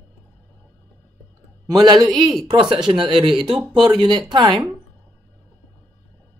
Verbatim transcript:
Melalui cross-sectional area itu per unit time,